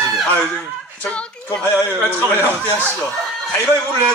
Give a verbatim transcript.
아, 저, 아, 잠깐만요. 하시죠. 가위바위보를 해야